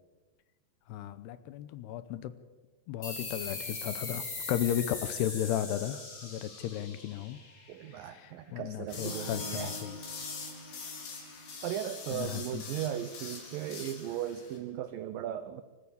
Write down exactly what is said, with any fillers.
हाँ, black currant तो बहुत मतलब बहुत ही तगड़ा टेस्ट आता था। कभी कभी कफ सिरप जैसा आता था अगर अच्छे ब्रांड की ना हो। और यार मुझे आइसक्रीम से एक वो आइसक्रीम का फ्लेवर बड़ा